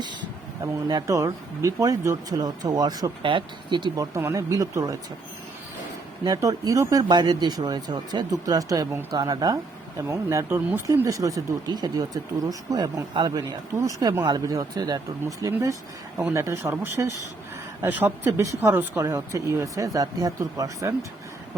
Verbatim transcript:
এবং ন্যাটোর বিপরীত জোট ছিল হচ্ছে ওয়ারশো প্যাক্ট, যেটি বর্তমানে বিলুপ্ত রয়েছে। ন্যাটোর ইউরোপের বাইরের দেশ রয়েছে হচ্ছে যুক্তরাষ্ট্র এবং কানাডা, এবং ন্যাটোর মুসলিম দেশ রয়েছে দুটি, সেটি হচ্ছে তুরস্ক এবং আলবেনিয়া। তুরস্ক এবং আলবেনিয়া হচ্ছে ন্যাটোর মুসলিম দেশ, এবং ন্যাটোর সর্বশেষ সবচেয়ে বেশি খরচ করে হচ্ছে ইউএসএ, যার তিয়াত্তর পার্সেন্ট।